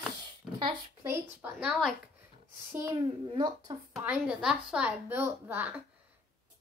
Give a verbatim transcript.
test plates, but now I seem not to find it. That's why I built that.